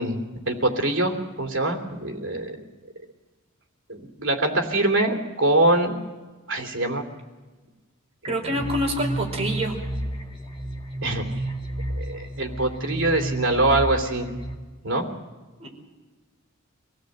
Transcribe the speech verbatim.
mm, el potrillo, ¿cómo se llama? Eh, la canta Firme con, ay, se llama, Creo que no conozco el potrillo. el potrillo de Sinaloa, algo así, ¿no?